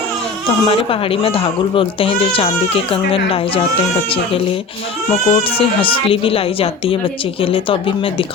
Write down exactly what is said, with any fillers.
तो हमारे पहाड़ी में धागुल बोलते हैं। इधर चांदी के कंगन लाए जाते हैं बच्चे के लिए, मुकुट से हंसली भी लाई जाती है बच्चे के लिए। तो अभी मैं दिखा